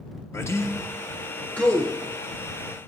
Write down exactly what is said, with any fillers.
Ready, go!